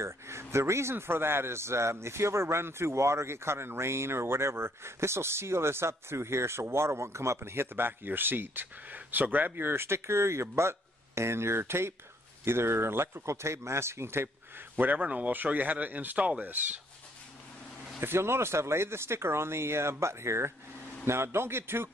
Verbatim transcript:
The reason for that is um, if you ever run through water, get caught in rain or whatever, this will seal this up through here so water won't come up and hit the back of your seat. So grab your sticker, your butt, and your tape, either electrical tape, masking tape, whatever, and we'll show you how to install this. If you'll notice, I've laid the sticker on the uh, butt here. Now, don't get too